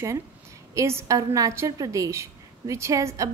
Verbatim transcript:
is Arunachal Pradesh, which has about